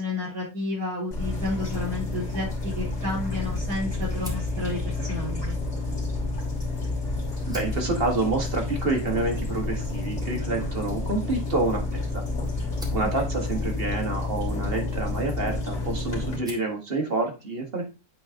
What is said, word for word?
narrativa utilizzando solamente oggetti che cambiano senza però mostrare i personaggi? Beh, in questo caso mostra piccoli cambiamenti progressivi che riflettono un conflitto o un'attesa. Una tazza sempre piena o una lettera mai aperta possono suggerire emozioni forti e fare